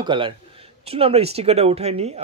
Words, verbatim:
Colour. চলুন আমরা স্টিকারটা উঠাই নিই।